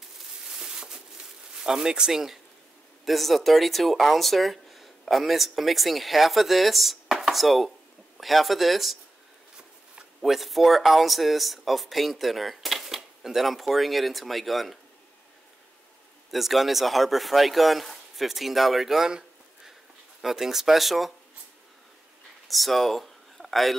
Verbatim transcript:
I'm mixing, this is a thirty-two ouncer. I'm, mis I'm mixing half of this, so half of this, with four ounces of paint thinner. And then I'm pouring it into my gun. This gun is a Harbor Freight gun, fifteen dollar gun, nothing special. So I